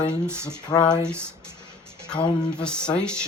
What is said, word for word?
Surprise conversation.